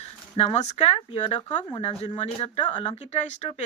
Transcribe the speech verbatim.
নমস্কাৰ প্ৰিয় দৰ্শক, মোৰ নাম জুনমণি দত্ত। অলংকিতা ষ্ট'ৰ